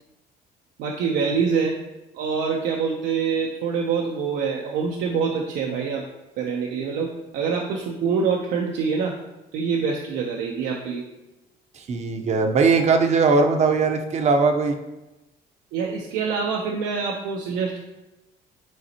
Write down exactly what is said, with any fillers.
बाकी वैलीज़ है, और क्या बोलते हैं, थोड़े बहुत वो है, होम स्टे बहुत अच्छे हैं भाई आप पे रहने के लिए, मतलब अगर आपको सुकून और ठंड चाहिए ना, तो ये बेस्ट जगह रहेगी आपके लिए। ठीक है भाई, एक आधी जगह और बताओ यार इसके अलावा कोई। या इसके अलावा फिर मैं आपको सजेस्ट